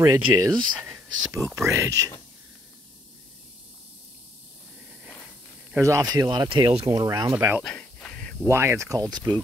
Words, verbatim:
bridge is Spook Bridge. There's obviously a lot of tales going around about why it's called Spook